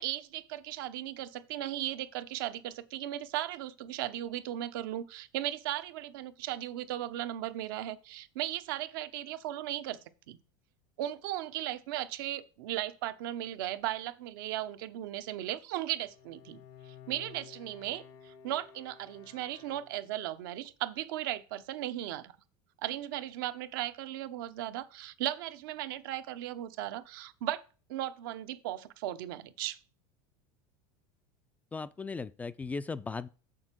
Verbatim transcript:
As देख कर के शादी नहीं कर सकती, ना ही ये देख कर के शादी कर सकती कि मेरे सारे दोस्तों की शादी हो गई तो मैं कर लूँ, या मेरी सारी बड़ी बहनों की शादी हो गई तो अब अगला नंबर मेरा है। मैं ये सारे क्राइटेरिया फॉलो नहीं कर सकती। उनको उनकी लाइफ में अच्छे लाइफ पार्टनर मिल गए, बाय लक मिले या उनके ढूंढने से मिले, वो उनकी डेस्टिनी थी। मेरी डेस्टिनी में not in a arrange marriage, not as a love marriage, अब भी कोई राइट पर्सन नहीं आ रहा। अरेंज मैरिज में आपने ट्राई कर लिया बहुत ज्यादा, लव मैरिज में मैंने ट्राई कर लिया बहुत सारा, but not one the perfect for the marriage. तो आपको नहीं लगता है कि ये सब बात